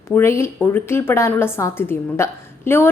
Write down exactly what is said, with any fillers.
പുഴയിൽ ഒഴുക്കിൽപ്പെടാനുള്ള സാധ്യതയുമുണ്ട്. ലോറി